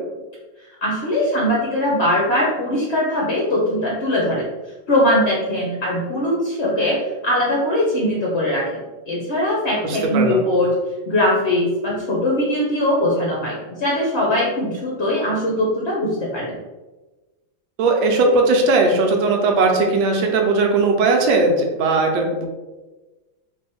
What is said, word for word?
আসলে সাংবাদিকেরা বারবার পরিষ্কারভাবে তথ্যটা তুলে ধরেন, প্রমাণ দেখেন আর ভুল উৎসকে আলাদা করে চিহ্নিত করে রাখেন। এছাড়া ফ্যাক্ট বুঝতে চেকিং পারলাম। রিপোর্ট, গ্রাফিক্স বা ছোট ভিডিও দিয়েও বোঝানো হয়, যাতে সবাই খুব দ্রুতই আসল তথ্যটা বুঝতে পারেন। তো এসব প্রচেষ্টায় সচেতনতা বাড়ছে কিনা সেটা বোঝার কোনো উপায় আছে? যে বা এটার